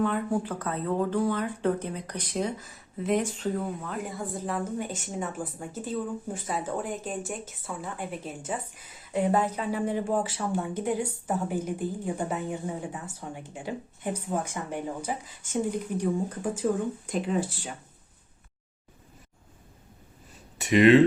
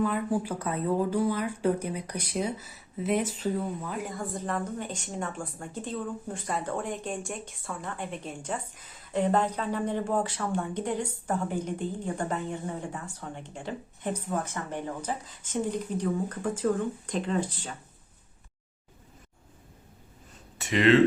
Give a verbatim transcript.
var. Mutlaka yoğurdum var. dört yemek kaşığı ve suyum var. Yine hazırlandım ve eşimin ablasına gidiyorum. Mürsel de oraya gelecek. Sonra eve geleceğiz. Ee, belki annemlere bu akşamdan gideriz. Daha belli değil. Ya da ben yarın öğleden sonra giderim. Hepsi bu akşam belli olacak. Şimdilik videomu kapatıyorum. Tekrar açacağım. Two.